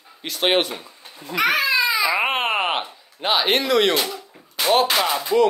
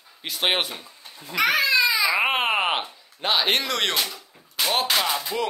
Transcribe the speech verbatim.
Is tojozunk. Ah! Na, induljunk! Hoppá, bum!